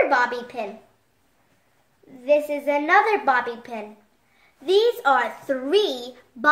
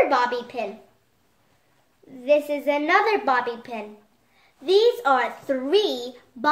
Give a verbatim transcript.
bobby pin. This is another bobby pin. These are three bobby